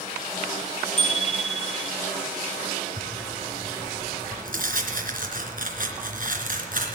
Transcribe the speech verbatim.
(no speech)